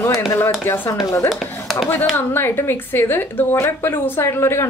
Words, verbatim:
എന്നുള്ള വ്യത്യാസമാണുള്ളത്. അപ്പോൾ ഇത് നന്നായിട്ട് മിക്സ് ചെയ്ത് ഇതുപോലെ ഇപ്പോൾ ലൂസായിട്ടുള്ളൊരു